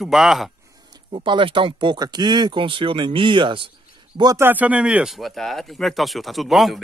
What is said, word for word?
Barra. Vou palestrar um pouco aqui com o senhor Neemias. Boa tarde, senhor Neemias. Boa tarde. Como é que tá o senhor? Tá tudo bom? Muito bem.